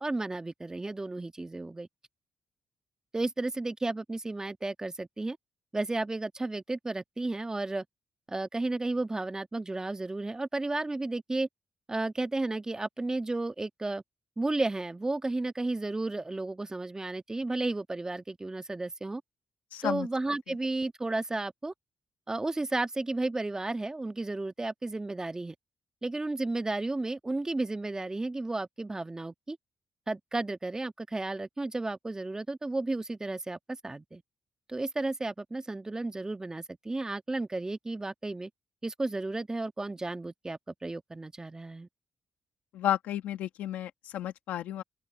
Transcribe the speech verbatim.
और मना भी कर रही हैं, दोनों ही चीज़ें हो गई। तो इस तरह से देखिए आप अपनी सीमाएँ तय कर सकती हैं। वैसे आप एक अच्छा व्यक्तित्व रखती हैं और अ, कहीं न कहीं वो भावनात्मक जुड़ाव ज़रूर है और परिवार में भी देखिए अ, कहते हैं ना कि अपने जो एक अ, मूल्य हैं, वो कहीं न कहीं ज़रूर लोगों को समझ में आने चाहिए, भले ही वो परिवार के क्यों ना सदस्य हों। तो समझ वहाँ पे सकती हूँ। भी थोड़ा-सा आपको अ, उस हिसाब से कि भई परिवार है, उनकी ज़रूरतें आपकी ज़िम्मेदारी हैं। लेकिन उन ज़िम्मेदारियों में उनकी भी ज़िम्मेदारी है कि वो आपकी भावनाओं की कद कद्र करें, आपका ख़्याल रखें और जब आपको ज़रूरत हो तो वो भी उसी तरह से आपका साथ दें। तो इस तरह से आप अपना संतुलन ज़रूर बना सकती हैं, आकलन करिए कि वाक़ई में किसको ज़रूरत है और कौन जानबूझ के आपका प्रयोग करना चाह रहा है। वाक़ई में देखिए मैं समझ पा रही हूँ